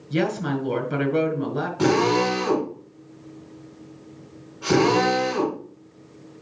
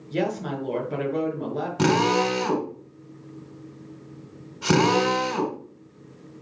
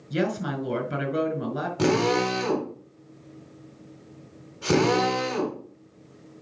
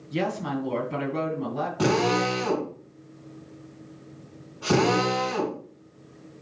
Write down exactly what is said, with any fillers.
Yes, my lord, but I wrote him a letter.